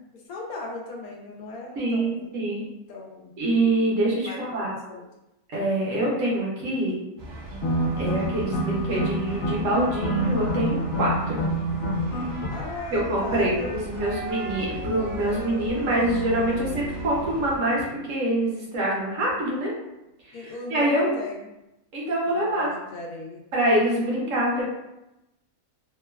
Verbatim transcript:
Saudável também, não é Sim, tão, sim. tão E deixa eu te mais falar, presunto. é, eu tenho aqui é, aqueles brinquedinhos de baldinho, eu tenho quatro. Eu Ah, comprei para os legal. meus meninos, para meus meninos, mas geralmente eu sempre compro uma a mais porque eles estragam rápido, né? E o E aí meu eu, tem então eu vou levar brinquedo de areia. para eles brincar.